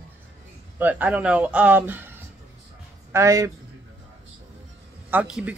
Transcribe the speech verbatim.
But I don't know. Um, I, I'll keep it